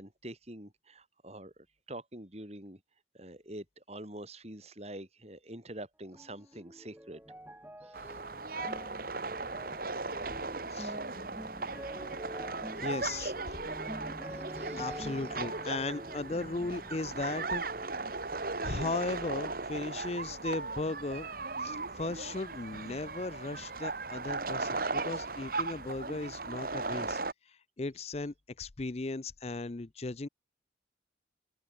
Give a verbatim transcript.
and taking or talking during uh, it almost feels like uh, interrupting something sacred. Yes, Yes, absolutely. And other rule is that whoever finishes their burger first should never rush the other person, because eating a burger is not a race, it's an experience, and judging